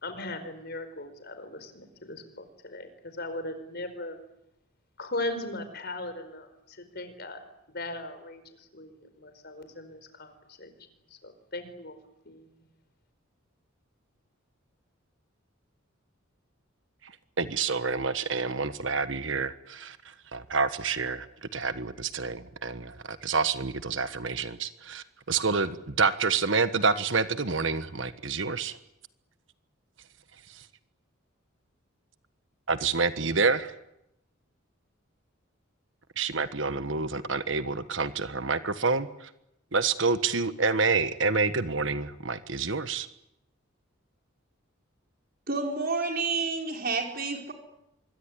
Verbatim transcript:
I'm having miracles out of listening to this book today, because I would have never cleansed my palate enough to think I, that outrageously unless I was in this conversation. So thank you all for being here. Thank you so very much, and wonderful to have you here. Uh, powerful share. Good to have you with us today. And uh, it's awesome when you get those affirmations. Let's go to Doctor Samantha. Doctor Samantha, good morning. Mike is yours. Doctor Samantha, you there? She might be on the move and unable to come to her microphone. Let's go to M A. M A, good morning. Mike is yours. Good morning. Happy